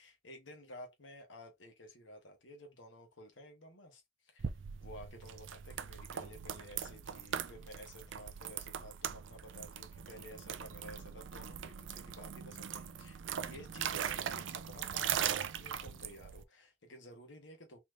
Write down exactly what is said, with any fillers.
एक दिन रात में आ, एक ऐसी रात आती है जब दोनों खुलते हैं एकदम मस्त। वो आके तुम्हें बताते हैं कि मेरी पहले पहले ऐसी थी, फिर मैं ऐसे था, फिर ऐसे था। तुम अपना बताती हो कि पहले ऐसा था, मेरा ऐसा था। दोनों की दूसरे की बात ही पसंद है। ये चीज़ है, अपना काम करने के लिए तुम तैयार हो, लेकिन ज़रूरी नहीं है कि तुम